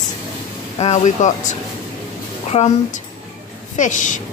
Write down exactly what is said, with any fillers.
Uh, we've got crumbed fish.